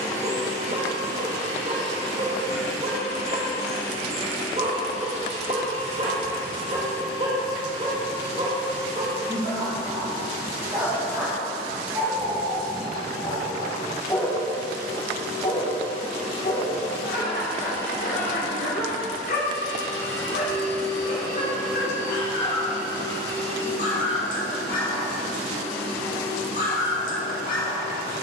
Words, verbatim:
(no speech)